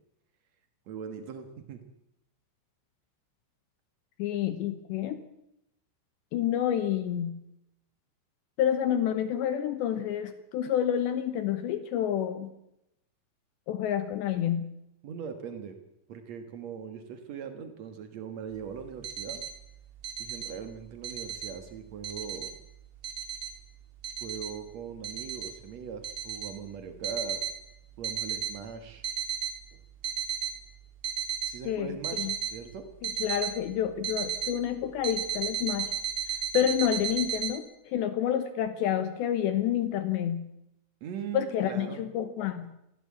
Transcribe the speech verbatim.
Muy bonito. Sí, ¿y qué? Y no, y... Pero, o sea, normalmente juegas entonces tú solo en la Nintendo Switch o, o juegas con alguien. Bueno, depende, porque como yo estoy estudiando, entonces yo me la llevo a la universidad y generalmente en la universidad sí juego, juego con amigos y amigas, jugamos Mario Kart, jugamos el Smash. ¿Sí sabes cuál es Sí, Smash, sí, cierto? sí, claro que yo, yo tuve una época adicta al Smash, pero no al de Nintendo, sino como los craqueados que había en internet, pues que Mmm, eran hechos ya. por fans.